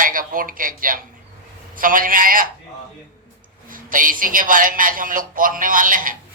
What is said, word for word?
आएगा बोर्ड के एग्जाम में। समझ में आया? तो इसी के बारे में आज हम लोग पढ़ने वाले हैं।